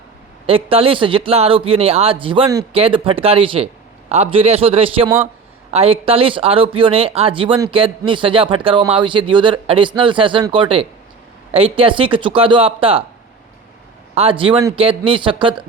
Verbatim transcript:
એકતાલીસ જેટલા આરોપીઓને આ જીવન કેદ ફટકારી છે। આપ જોઈ રહ્યા છો દ્રશ્યમાં આ એકતાલીસ આરોપીઓને આ જીવન કેદની સજા ફટકારવામાં આવી છે। દિયોદર એડિશનલ સેશન કોર્ટે ઐતિહાસિક ચુકાદો આપતા આ જીવન કેદની સખત